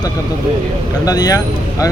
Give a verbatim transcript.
ಕಂಡದೀಯ